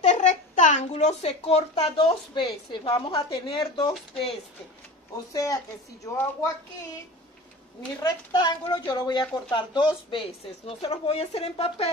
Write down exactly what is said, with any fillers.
Este rectángulo se corta dos veces, vamos a tener dos de este. O sea que si yo hago aquí mi rectángulo, yo lo voy a cortar dos veces. No se los voy a hacer en papel.